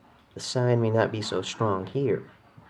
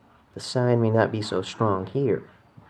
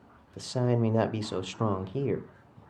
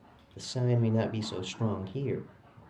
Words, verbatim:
The sign may not be so strong here.